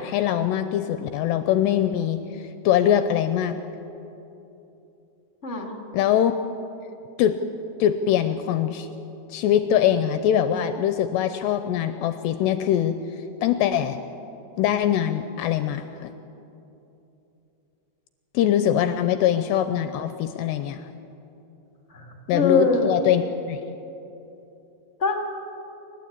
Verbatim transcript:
ให้เรามากที่สุดแล้วเราก็ไม่มีตัวเลือกอะไรมากแล้วจุดจุดเปลี่ยนของชีวิตตัวเองค่ะที่แบบว่ารู้สึกว่าชอบงานออฟฟิศเนี่ยคือตั้งแต่ได้งานอะไรมาค่ะที่รู้สึกว่าทำให้ตัวเองชอบงานออฟฟิศอะไรเงี้ยแบบรู้ตัวตัวเอง